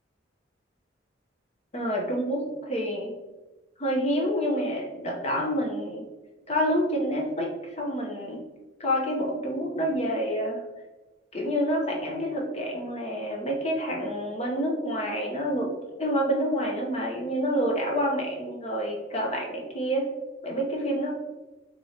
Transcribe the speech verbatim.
Ờ, Trung Quốc thì hơi hiếm, nhưng mà đợt đó mình có lướt trên Netflix, xong mình coi cái bộ Trung Quốc đó về, ờ, kiểu như nó phản ánh cái thực trạng là mấy cái thằng bên nước ngoài nó lừa, cái không phải bên nước ngoài nữa mà kiểu như nó lừa đảo qua mạng rồi cờ bạc này kia. Bạn biết cái phim đó không?